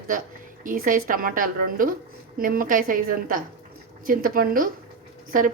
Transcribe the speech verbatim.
ఈ సైజు టమాటాలు రెండు, నిమ్మకాయ సైజు అంతా చింతపండు, సరి